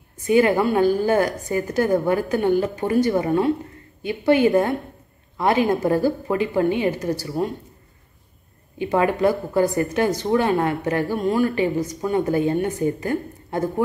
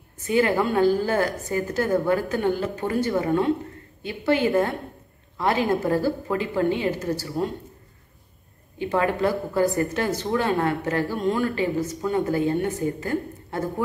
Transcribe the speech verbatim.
சீரகம் நல்லா சேர்த்துட்டு அதை வறுத்து நல்லா பொரிஞ்சு வரணும். இப்போ இதை ஆறின பிறகு பொடி பண்ணி எடுத்து வச்சுருவோம். இப்போ அடுப்பில் குக்கரை சேர்த்துட்டு அது சூடான பிறகு மூணு டேபிள் ஸ்பூன் அதில் எண்ணெய் சேர்த்து அது கூட